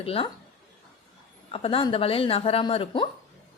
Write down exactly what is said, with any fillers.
எடுத்துக்கலாம். அப்போ தான் அந்த வளையல் நகராமல் இருக்கும்.